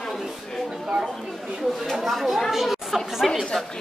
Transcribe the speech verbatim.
Собственник.